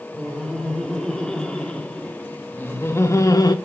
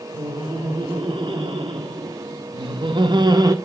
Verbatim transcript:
(no speech)